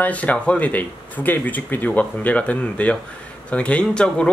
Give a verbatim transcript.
씨랑 홀리데이 두 개의 뮤직비디오가 공개가 됐는데요. 저는 개인적으로